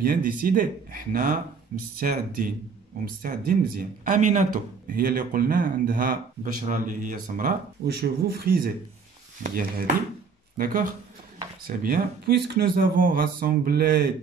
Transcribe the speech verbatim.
بيان ديسيدي حنا مستعدين ومستعدين مزيان. اميناتو هي اللي قلنا عندها بشره اللي هي سمراء وشوفو فريزي ديال هادي داكوغ. سي بيان. Puisque nous avons rassemblé